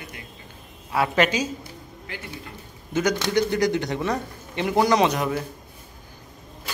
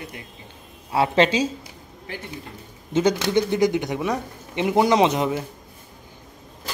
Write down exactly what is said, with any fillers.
আর patty patty দুটো দুটো দুটো দুটো থাকবে না? এমনি কোনটা মজা হবে?